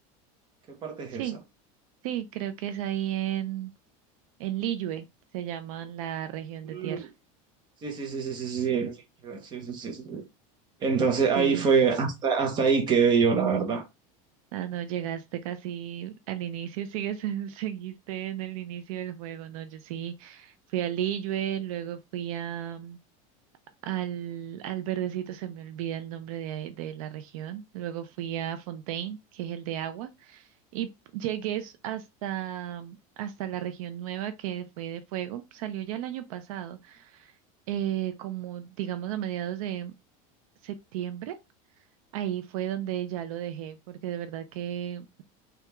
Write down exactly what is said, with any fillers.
¿Qué parte es Sí, esa? sí, creo que es ahí en, en Liyue, se llama la región de Mm, tierra. sí, sí, sí, sí, sí, sí, sí, sí, sí, sí. Entonces ahí Sí. fue, hasta, hasta ahí quedé yo, la verdad. Ah, no, llegaste casi al inicio, sigues, en- seguiste en el inicio del juego, ¿no? Yo sí fui a Liyue, luego fui a, al, al verdecito, se me olvida el nombre de, ahí- de la región, luego fui a Fontaine, que es el de agua, y llegué s- hasta, hasta la región nueva que fue de fuego, salió ya el año pasado, eh, como digamos a mediados de septiembre. Ahí fue donde ya lo dejé, porque de verdad que